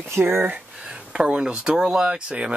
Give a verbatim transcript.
Here, power windows, door locks, A M